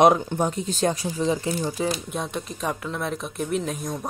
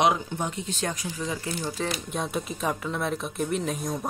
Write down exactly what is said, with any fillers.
और बाकी किसी एक्शन फिगर के नहीं होते, यहाँ तक कि कैप्टन अमेरिका के भी नहीं हो।